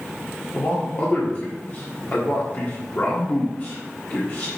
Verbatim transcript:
Among other things, I bought these brown boots, gave